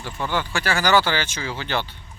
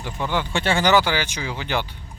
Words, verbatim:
Хоча генератори я чую, гудять.